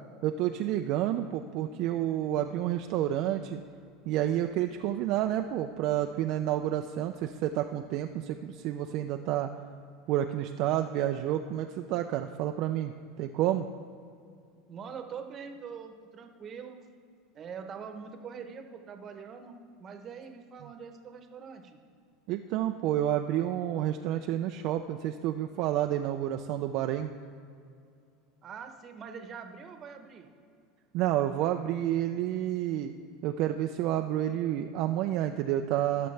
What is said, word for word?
eu tô te ligando, pô, porque eu abri um restaurante e aí eu queria te convidar, né, pô, pra tu ir na inauguração. Não sei se você tá com tempo, não sei se você ainda tá por aqui no estado, viajou. Como é que você tá, cara? Fala pra mim, tem como? Mano, eu tô bem, tô tranquilo. É, eu tava muita correria, pô, trabalhando. Mas e aí, me fala, onde é esse teu restaurante? Então, pô, eu abri um restaurante ali no shopping. Não sei se tu ouviu falar da inauguração do Bahrein. Ah, sim, mas ele já abriu ou vai abrir? Não, eu vou abrir ele. Eu quero ver se eu abro ele amanhã, entendeu? Tá,